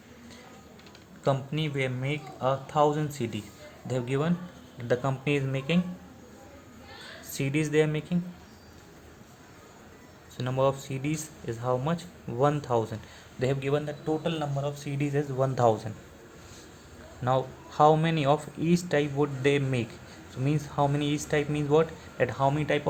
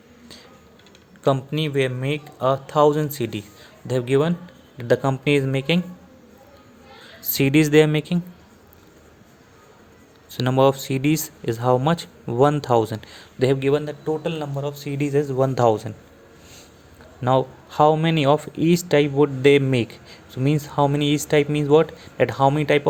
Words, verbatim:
company will make a thousand C Ds. They have given the company is making C Ds they are making. So number of C Ds is how much? one thousand. They have given the total number of C Ds as one thousand. Now how many of each type would they make? So means how many each type means what? At how many type of